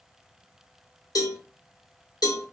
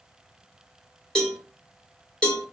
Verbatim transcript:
(no speech)